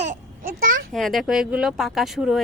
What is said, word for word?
হ্যাঁ দেখো এগুলো পাকা শুরু